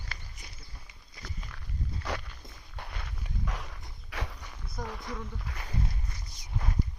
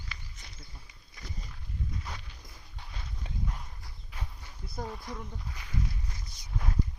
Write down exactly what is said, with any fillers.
Bir sana oturun da.